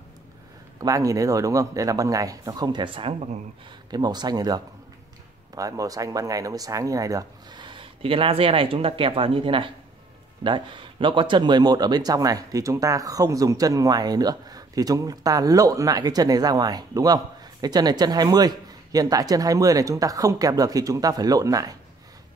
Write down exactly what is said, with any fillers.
Các bác nhìn thấy rồi đúng không? Đây là ban ngày, nó không thể sáng bằng cái màu xanh này được. Đấy, màu xanh ban ngày nó mới sáng như này được. Thì cái laser này chúng ta kẹp vào như thế này. Đấy, nó có chân mười một ở bên trong này, thì chúng ta không dùng chân ngoài này nữa, thì chúng ta lộn lại cái chân này ra ngoài, đúng không? Cái chân này chân hai mươi, hiện tại chân hai mươi này chúng ta không kẹp được thì chúng ta phải lộn lại.